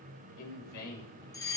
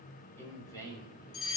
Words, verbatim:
em vain.